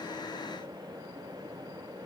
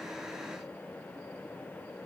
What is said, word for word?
(no speech)